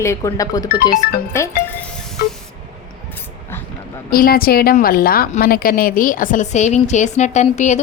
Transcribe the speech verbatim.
లేకుండా పొదుపు చేసుకుంటే ఇలా చేయడం వల్ల మనకనేది అసలు సేవింగ్ చేసినట్టు అనిపించదు.